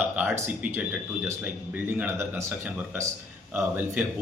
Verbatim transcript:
cards ఇప్పించేటట్టు, just like building and other construction workers welfare